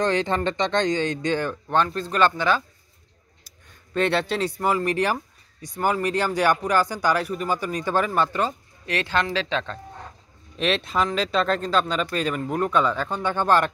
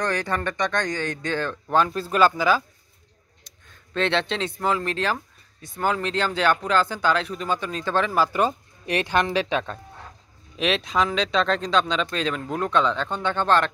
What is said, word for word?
Eight hundred টাকা এই one পিসগুলো আপনারা পেয়ে যাচ্ছেন। স্মল মিডিয়াম স্মল মিডিয়াম যে আপুরা আছেন তারাই শুধুমাত্র নিতে পারেন মাত্র এইট হান্ড্রেড টাকায়। এইট হান্ড্রেড টাকায় কিন্তু আপনারা পেয়ে যাবেন ব্লু কালার। এখন দেখাবো আর